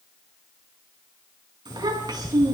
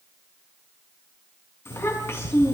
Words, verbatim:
Puppy.